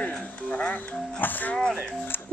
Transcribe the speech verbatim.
Ajá.